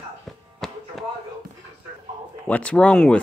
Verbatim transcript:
What's wrong with